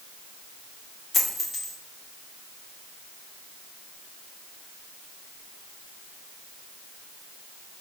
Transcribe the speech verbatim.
(no speech)